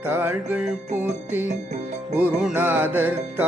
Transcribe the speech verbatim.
தாள்கள் போற்றி குருநாதர்